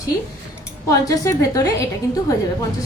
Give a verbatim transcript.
পঞ্চাশের ভেতরে এটা কিন্তু হয়ে যাবে। পঞ্চাশ